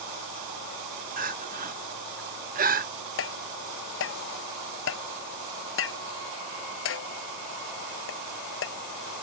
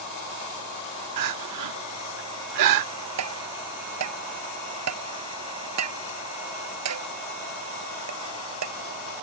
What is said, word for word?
(no speech)